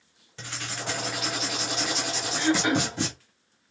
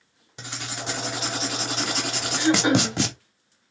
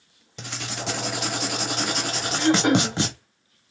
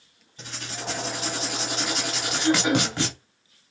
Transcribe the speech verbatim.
(no speech)